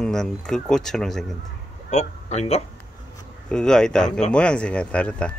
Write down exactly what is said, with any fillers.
난 그 꽃처럼 생겼네. 어? 아닌가? 그거 아니다. 그 모양새가 다르다.